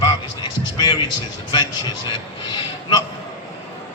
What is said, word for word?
about his experiences, adventures, uh, not